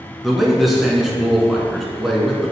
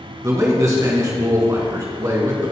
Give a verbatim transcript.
the way the spanish bullfighters play with the